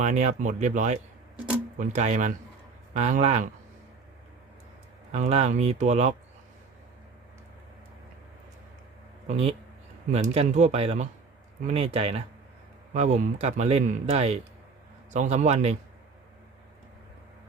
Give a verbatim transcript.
มาเนี่ยครับหมดเรียบร้อยกลไกมันมาข้างล่างข้างล่างมีตัวล็อกตรงนี้เหมือนกันทั่วไปแล้วมั้งไม่แน่ใจนะว่าผมกลับมาเล่นได้สองสามวันเอง